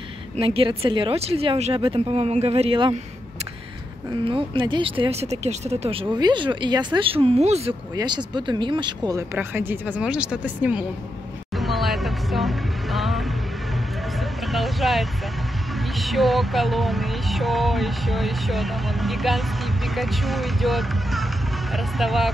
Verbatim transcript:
на Герцеле Ротшильде, я уже об этом, по-моему, говорила. Ну, надеюсь, что я все-таки что-то тоже увижу. И я слышу музыку. Я сейчас буду мимо школы проходить. Возможно, что-то сниму. Думала, это все, а, все продолжается. Еще колонны, еще, еще, еще. Там вон гигантский Пикачу идет, ростовая